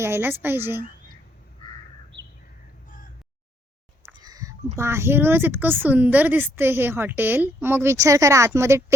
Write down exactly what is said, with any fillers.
यायलाच पाहिजे. बाहेरूनच इतकं सुंदर दिसते हे हॉटेल, मग विचार करा आतमध्ये